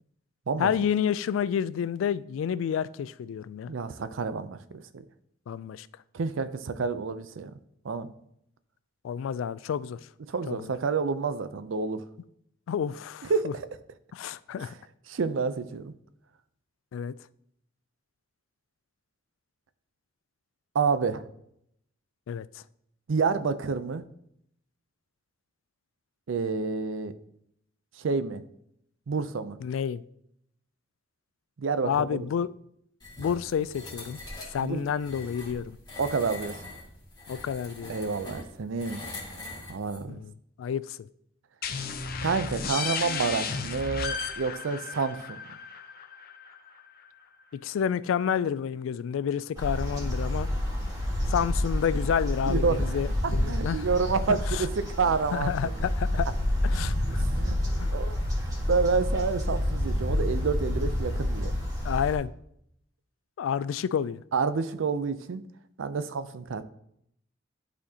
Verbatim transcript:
Her Bambaşka bir yeni şey. yaşıma girdiğimde yeni bir yer keşfediyorum ya. Ya Sakarya bambaşka bir seviye. Bambaşka. Keşke herkes Sakarya olabilse ya. Valla. Olmaz abi, çok zor. Çok zor. Çok. Sakarya olmaz zaten. Doğulur. Of. Şırnağı seçiyorum. Evet. Abi. Evet. Diyarbakır mı? Ee, şey mi? Bursa mı? Neyim? Diyarbakır Abi mı? bu Bursa'yı seçiyorum. Senden dolayı diyorum. O kadar diyorsun. O kadar diyorum. Eyvallah seni. Allah razı olsun. Ayıpsın. Kanka Kahramanmaraş mı yoksa Samsun? İkisi de mükemmeldir benim gözümde. Birisi kahramandır ama Samsun'da güzeldir abi. Bizi... Yoruma bak, birisi kahraman. ben, ben sadece Samsun seçiyorum. O da elli dört elli beş yakın diyor. Aynen. Ardışık oluyor. Ardışık olduğu için ben de Samsun tercih.